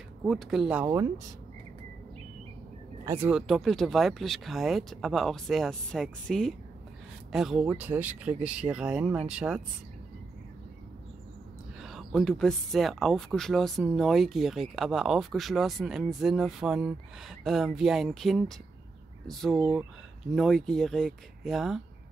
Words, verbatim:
gut gelaunt. Also doppelte Weiblichkeit, aber auch sehr sexy. Erotisch kriege ich hier rein, mein Schatz. Und du bist sehr aufgeschlossen, neugierig, aber aufgeschlossen im Sinne von äh, wie ein Kind, so neugierig, ja.